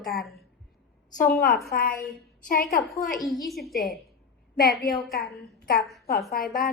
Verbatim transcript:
กันทรงหลอดไฟใช้กับขั้ว อี ยี่สิบเจ็ด แบบเดียวกันกับหลอดไฟบ้าน